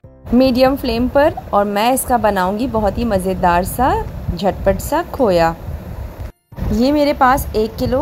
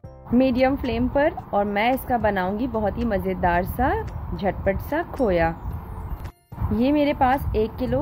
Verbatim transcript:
Medium flame पर, और मैं इसका बनाऊंगी बहुत ही मज़ेदार सा झटपट सा खोया। ये मेरे पास एक किलो